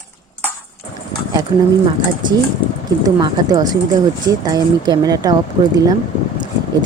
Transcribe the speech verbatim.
এখন আমি মাখাচ্ছি, কিন্তু মাখাতে অসুবিধা হচ্ছে, তাই আমি ক্যামেরাটা অফ করে দিলাম।